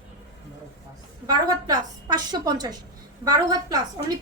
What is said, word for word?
বারো had plus পাঁচশো পঞ্চাশ, বারো হাত প্লাস অনলি